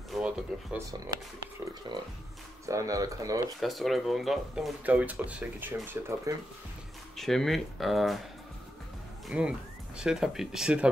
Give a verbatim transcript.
ვადობ ხალხს, ანუ შევით რა. ძალიან არაქანავებს. გასწორება უნდა და მოდი დავიწყოთ ესე იგი ჩემი სეტაპი. ჩემი აა ну, სეტაპი, სეტაპი